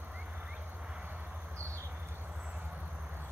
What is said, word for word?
(no speech)